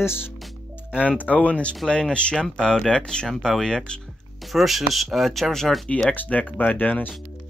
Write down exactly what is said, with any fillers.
this, and Owen is playing a Shampoo deck, Shampoo E X, versus a Charizard E X deck by Dennis.